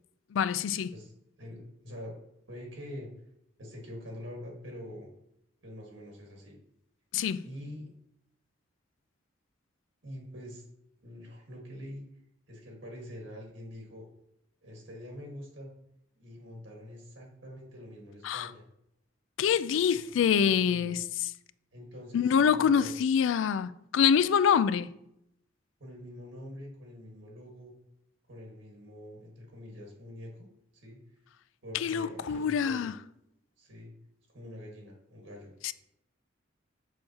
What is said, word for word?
Vale, sí, sí. Pues, en- o sea, puede que me esté equivocando, la verdad, pero pues más o menos es así. Sí. Y, y pues lo, lo que leí es que al parecer alguien dijo, esta idea me gusta y montaron exactamente lo mismo en España. ¿Qué dices? No Entonces, lo entonces, conocía. ¿Con el mismo nombre? con el mismo nombre, con el mismo logo, con el mismo, entre comillas, muñeco, ¿sí? ¡Qué Porque aparece un locura! pollo, ¿sí? Es como una gallina, un gallo.